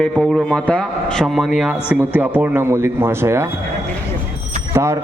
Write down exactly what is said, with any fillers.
পৌরমাতা সম্মানীয়া শ্রীমতী অপর্ণা মল্লিক মহাশয়া তার